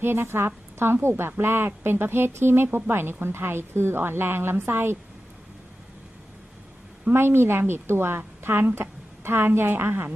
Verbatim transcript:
เพศนะครับท้องผูกแบบแรกเป็นประเภทที่ไม่พบบ่อยในคนไทยคืออ่อนแรงลำไส้ไม่มีแรงบีบตัวทานทานใยอาหาร